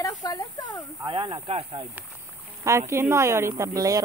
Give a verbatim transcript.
¿Pero cuáles son? Allá en la casa hay. Aquí, Aquí no hay ahorita tablero.